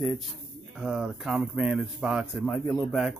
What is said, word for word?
Stitch, uh, the Comic Vantage box. It might be a little back